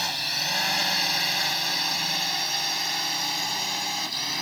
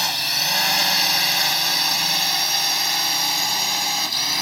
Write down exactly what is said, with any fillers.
(no speech)